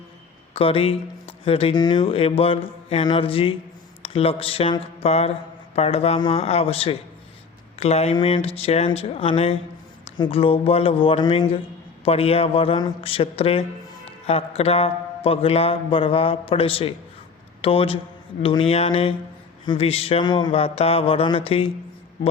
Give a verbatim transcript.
કરી renewable energy લક્ષ્યાંક પાર પાડવામાં આવશે. ક્લાઇમેટ ચેન્જ અને ગ્લોબલ વોર્મિંગ પર્યાવરણ ક્ષેત્રે આકરા પગલાં ભરવા પડશે તો જ દુનિયાને વિષમ વાતાવરણથી